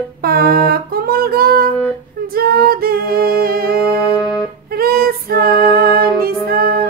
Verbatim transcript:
পা কোমল গা যাদের রে সা নি সা